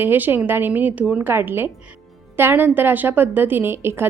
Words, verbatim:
हे शेंगदाणे मी निथळून काढले. त्यानंतर अशा पद्धतीने एखाद्या